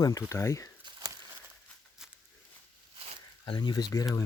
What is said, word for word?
Byłem tutaj, ale nie wyzbierałem